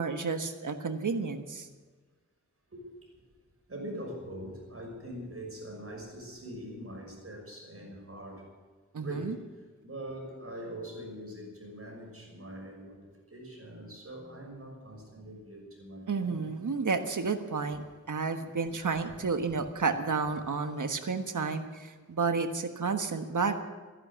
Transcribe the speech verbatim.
or just a convenience? A bit of both. I think it's uh, nice to see my steps and heart rate, Mm-hmm. but I also use it to manage my notifications so I'm not constantly glued to my phone. Mm-hmm. That's a good point. I've been trying to, you know, cut down on my screen time, but it's a constant battle.